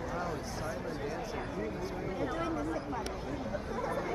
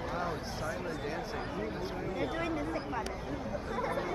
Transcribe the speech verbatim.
Wow, it's silent dancing. They're doing the sick button.